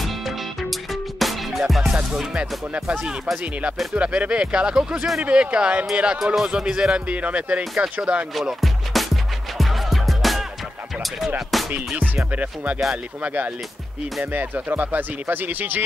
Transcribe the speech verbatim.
Il passaggio in mezzo con Pasini, Pasini l'apertura per Vecca, la conclusione di Vecca, è miracoloso Miserandino a mettere in calcio d'angolo. L'apertura bellissima per Fumagalli, Fumagalli in mezzo, trova Pasini, Pasini si gira.